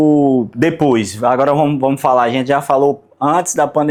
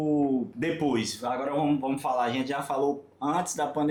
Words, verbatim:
depois. Agora vamos, vamos falar, a gente já falou antes da pandemia.